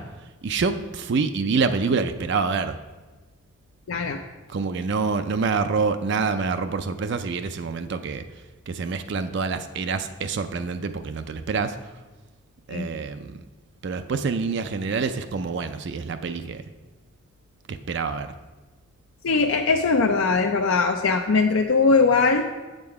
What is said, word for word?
Y yo fui y vi la película que esperaba ver. Claro. Como que no, no me agarró, nada me agarró por sorpresa, si bien ese momento que, que se mezclan todas las eras es sorprendente porque no te lo esperás. Eh, pero después en líneas generales es como, bueno, sí, es la peli que, que esperaba ver. Sí, eso es verdad, es verdad. O sea, me entretuvo igual.